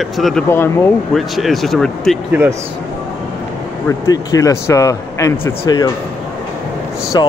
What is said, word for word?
To the Dubai Mall, which is just a ridiculous, ridiculous uh, entity of soul.